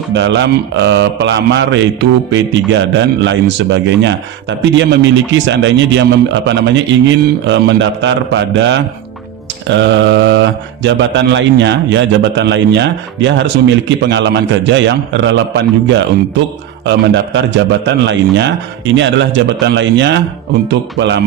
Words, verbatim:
dalam uh, pelamar yaitu P tiga dan lain sebagainya. Tapi dia memiliki, seandainya dia mem, apa namanya ingin uh, mendaftar pada Uh, jabatan lainnya, ya jabatan lainnya, dia harus memiliki pengalaman kerja yang relevan juga untuk uh, mendaftar jabatan lainnya. Ini adalah jabatan lainnya untuk pelamar